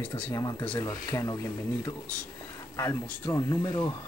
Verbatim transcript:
Esto se llama Antes de lo Arcano. Bienvenidos al mostrón número